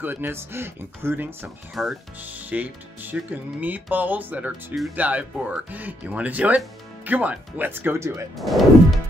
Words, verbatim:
goodness, including some heart-shaped chicken meatballs that are to die for. You want to do it? Come on, let's go do it.